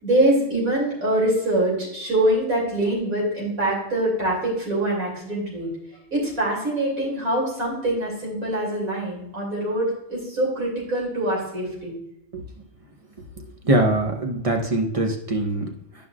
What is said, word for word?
There's even a research showing that lane width impact the traffic flow and accident rate. It's fascinating how something as simple as a line on the road is so critical to our safety. Yeah, that's interesting.